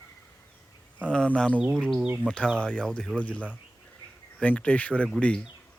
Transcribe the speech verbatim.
ನಾನು ಊರು ಮಠ ಯಾವುದು ಹೇಳೋದಿಲ್ಲ. ವೆಂಕಟೇಶ್ವರ ಗುಡಿ